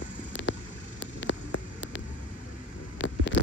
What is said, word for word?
(no speech)